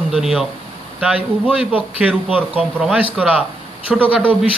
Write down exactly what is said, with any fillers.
নিন্দনীয়। তাই উভয় পক্ষের উপর কম্প্রোমাইজ করা ছোটখাটো বিষয়